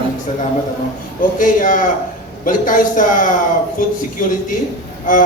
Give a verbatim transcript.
Salamat. Ano? Okay, uh, balik tayo sa food security. Uh,